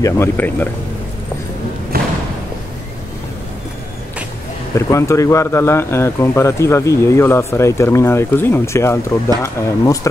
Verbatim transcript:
Andiamo a riprendere. Per quanto riguarda la eh, comparativa video, io la farei terminare così, non c'è altro da eh, mostrare.